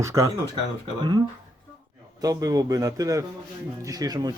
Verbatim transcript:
Nóżka. I nóżka, nóżka, tak. Mhm. To byłoby na tyle w dzisiejszym odcinku.